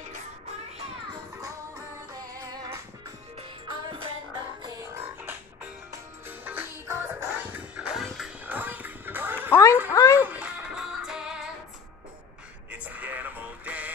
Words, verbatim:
Oink, oink.